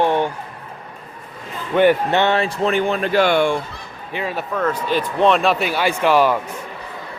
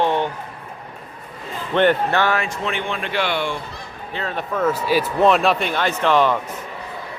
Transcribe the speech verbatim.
with nine twenty-one to go here in the first. It's one nothing Ice Dogs.